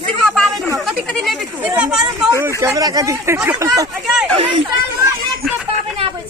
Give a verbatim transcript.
कधी कधी नाही कॅमेरा कधी